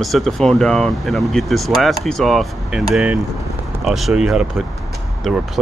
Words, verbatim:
I'm gonna set the phone down and I'm gonna get this last piece off, and then I'll show you how to put the replacement